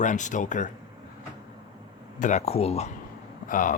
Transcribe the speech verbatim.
Bram Stoker. Drácula. Uh,